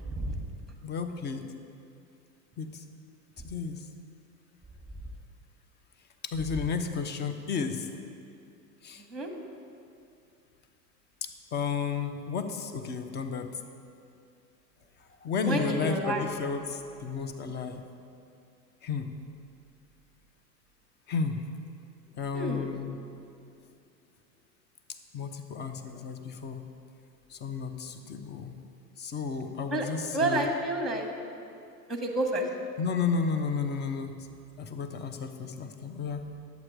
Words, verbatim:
Well played. Wait, today's. Okay, so the next question is um what's okay, we've done that. When in When your in your life have you life, felt the most alive? Um Multiple answers as before, some not suitable. So I would well, just well, I say feel like okay, go first. no no no no no no no no no. I forgot to answer first last time. Oh, yeah.